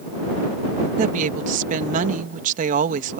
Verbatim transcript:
They'll be able to spend money, which they always